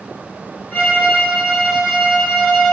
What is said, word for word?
(no speech)